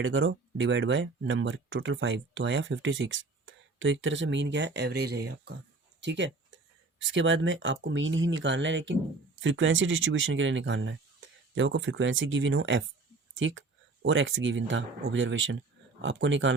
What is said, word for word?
Add करो divide by number, total five, तो आया फिफ्टी सिक्स। तो एक तरह से मीन क्या है, एवरेज है आपका, ठीक है। इसके बाद में आपको मीन ही निकालना है, लेकिन फ्रीक्वेंसी डिस्ट्रीब्यूशन के लिए निकालना है। जब आपको फ्रीक्वेंसी गिवन हो एफ, ठीक, और एक्स गिवन था ऑब्जर्वेशन, आपको निकालना